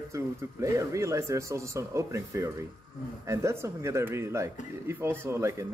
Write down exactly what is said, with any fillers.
to, to play, I realized there's also some opening theory. Mm. And that's something that I really like. If also like in